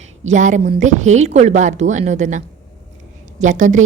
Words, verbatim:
ಯಾರ ಮುಂದೆ ಹೇಳ್ಕೊಳ್ಬಾರ್ದು ಅನ್ನೋದನ್ನು. ಯಾಕಂದರೆ